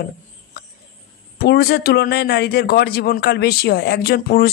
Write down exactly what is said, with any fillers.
পুরুষের তুলনায় নারীদের গড় জীবনকাল বেশি হয়। একজন পুরুষ